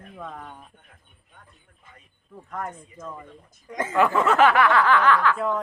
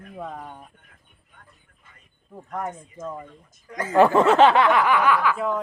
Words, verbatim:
ว่าตู้พายเนี่ยจอยจอย